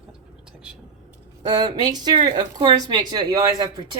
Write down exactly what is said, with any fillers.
Protection. Uh, make sure, of course, make sure that you always have protection.